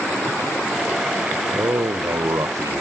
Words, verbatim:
Oh, that will rock you.